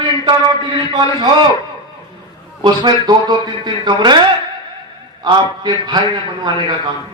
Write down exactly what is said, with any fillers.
inter और degree college हो, उसमें दो दो तीन तीन कमरे आपके भाई ने बनवाने का काम